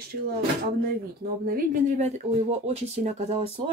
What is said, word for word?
Решила обновить. Но обновить, блин, ребята, у его очень сильно оказалось сложно.